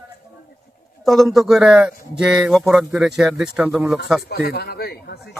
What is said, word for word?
তদন্ত করে যে অপরাধ করেছে এর দৃষ্টান্তমূলক শাস্তির